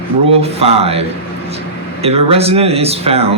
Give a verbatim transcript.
Rule five. If a resident is found